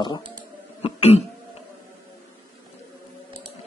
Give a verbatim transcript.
مرة